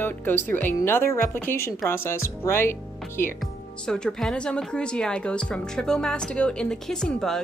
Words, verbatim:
goes through another replication process right here. So Trypanosoma krusei goes from trypomastogote in the kissing bug